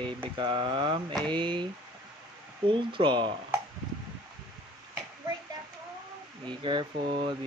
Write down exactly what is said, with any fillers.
become a ultra. Be careful.